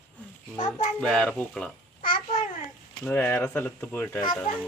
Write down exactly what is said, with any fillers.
വേറെ പൂക്കളാ ഇന്ന് വേറെ സ്ഥലത്ത് പോയിട്ടാട്ടോ